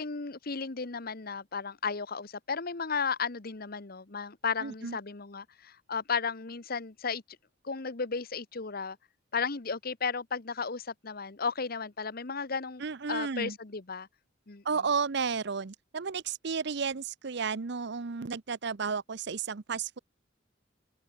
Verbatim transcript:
Yung feeling din naman na parang ayaw kausap, pero may mga ano din naman 'no, mang parang yung Mm. sabi mo nga, ah, parang minsan sa itsu kung nagbe-base sa itsura, parang hindi okey, pero 'pag nakausap naman, okey naman pala. May mga gano'ng, ah, Mm. person 'di ba? Mm. Oo, meron. Alam mo na-experience ko 'yan noong nagtatrabaho ako sa isang fast food